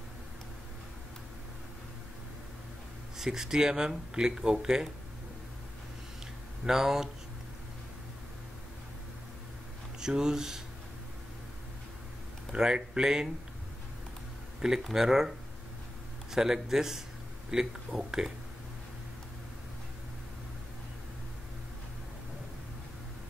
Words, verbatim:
sixty millimeters, click OK. Now choose right plane, click mirror, select this, click OK.